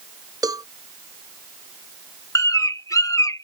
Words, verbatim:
(no speech)